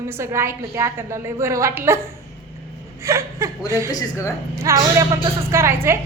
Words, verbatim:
मी सगळं ऐकलं ते आत्याला लय बरं वाटलं. उद्या तशीच करा. हा उद्या पण तसंच करायचंय.